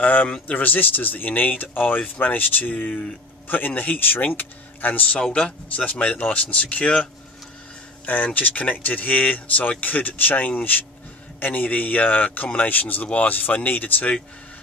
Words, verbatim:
Um, the resistors that you need, I've managed to put in the heat shrink and solder, so that's made it nice and secure, and just connected here, so I could change any of the uh, combinations of the wires if I needed to.